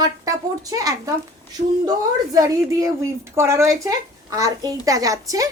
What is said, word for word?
আটটা পড়ছে একদম সুন্দর জারি দিয়ে উইভ করা রয়েছে আর এইটা যাচ্ছে